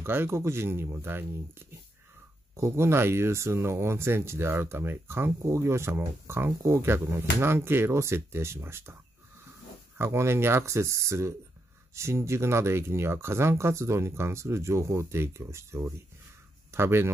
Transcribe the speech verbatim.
外国人にも大人気。国内有数の温泉地であるため、観光業者も観光客の避難経路を設定しました。箱根にアクセスする新宿など駅には火山活動に関する情報提供をしており、食べの